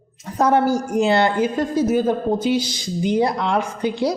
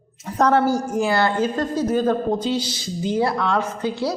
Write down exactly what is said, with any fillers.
sir আমি SSC দুই হাজার পঁচিশ দিয়ে আর্টস থেকে